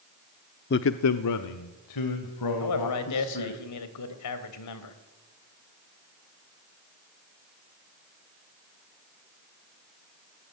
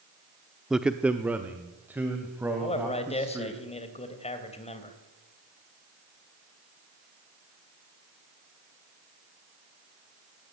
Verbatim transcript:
Look at them running to and fro However, I out the dare say he street. made a good average member.